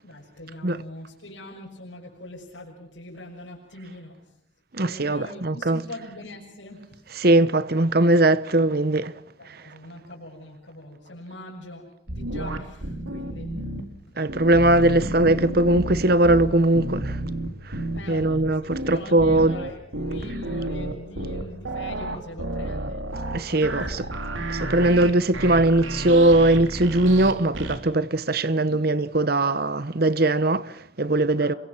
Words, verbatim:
Dai, speriamo, speriamo insomma che con l'estate tutti riprendano un attimino. Ah sì, vabbè, manca... Un po' di benessere. Sì, infatti manca un mesetto, quindi... Manca poco, manca poco. Siamo a maggio, di già, quindi... Eh, il problema dell'estate è che poi comunque si lavorano comunque. Eh, e non, purtroppo... Sì, no, sto, sto prendendo due settimane inizio, inizio giugno, ma più che altro perché sta scendendo un mio amico da, da Genova e vuole vedere